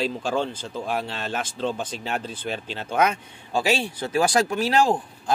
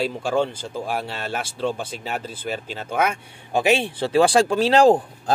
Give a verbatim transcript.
mo karon sa to ang uh, last draw basig na adrin swerte na to ha. Okay, so tiwasag paminaw.